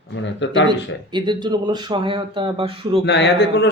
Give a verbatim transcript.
তার বিষয় এদের জন্য কোনো সহায়তা বা সুরক্ষা না, এদের কোনো